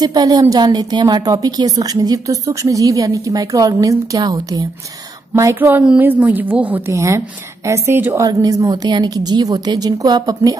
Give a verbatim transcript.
इससे पहले हम जान लेते हैं, हमारा टॉपिक है सूक्ष्मजीव। तो सूक्ष्मजीव यानी कि माइक्रो ऑर्गेनिज्म क्या होते हैं। माइक्रो ऑर्गेनिज्म वो होते हैं ऐसे जो ऑर्गेनिज्म होते हैं यानी कि जीव होते हैं जिनको आप अपने